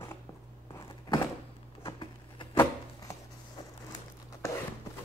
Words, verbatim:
(no speech)